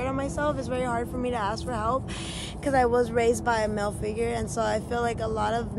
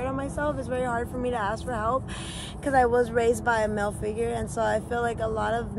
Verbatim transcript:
On myself, it's very hard for me to ask for help because I was raised by a male figure, and so I feel like a lot of